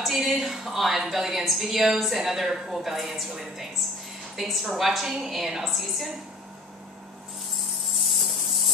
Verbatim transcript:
Updated on belly dance videos and other cool belly dance related things. Thanks for watching, and I'll see you soon.